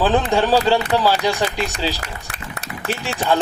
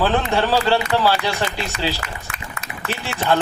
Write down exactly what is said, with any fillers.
म्हणून धर्मग्रंथ माझ्यासाठी श्रेष्ठ ही ती झालं.